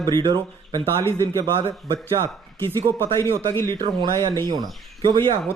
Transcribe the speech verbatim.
Breeder हो, पैंतालीस दिन के बाद बच्चा किसी को पता ही नहीं होता कि लीटर होना है या नहीं होना। क्यों भैया?